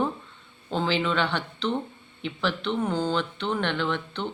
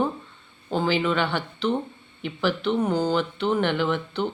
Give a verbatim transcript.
ಒಂಬೈನೂರ ಹತ್ತು, ಇಪ್ಪತ್ತು, ಮೂವತ್ತು, ನಲವತ್ತು